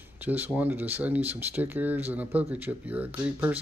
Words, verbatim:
Just wanted to send you some stickers and a poker chip. You're a great person.